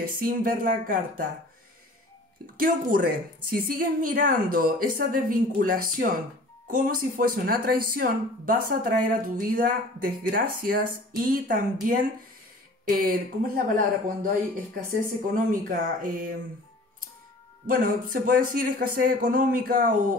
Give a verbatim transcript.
sin ver la carta. ¿Qué ocurre? Si sigues mirando esa desvinculación como si fuese una traición, vas a traer a tu vida desgracias y también, eh, ¿cómo es la palabra cuando hay escasez económica? Eh, bueno, se puede decir escasez económica o,